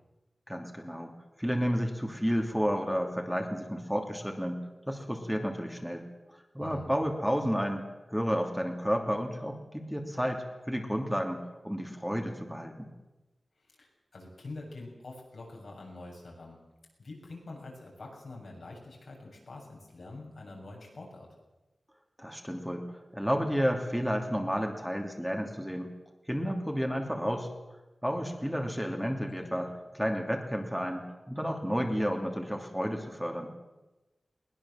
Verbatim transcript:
Ganz genau. Viele nehmen sich zu viel vor oder vergleichen sich mit Fortgeschrittenen. Das frustriert natürlich schnell. Aber Mhm. baue Pausen ein, höre auf deinen Körper und auch gib dir Zeit für die Grundlagen, um die Freude zu behalten. Also Kinder gehen oft lockerer an Neues heran. Wie bringt man als Erwachsener mehr Leichtigkeit und Spaß ins Lernen einer neuen Sportart? Das stimmt wohl. Erlaube dir, Fehler als normalen Teil des Lernens zu sehen. Kinder probieren einfach aus. Baue spielerische Elemente wie etwa kleine Wettkämpfe ein, um dann auch Neugier und natürlich auch Freude zu fördern.